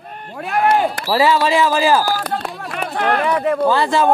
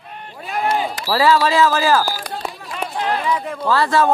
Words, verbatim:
बढ़िया बढ़िया बढ़िया बढ़िया